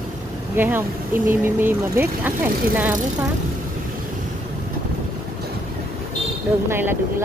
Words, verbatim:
Ghê không? Imi Mimi mà biết Argentina với Pháp. Đường này là đường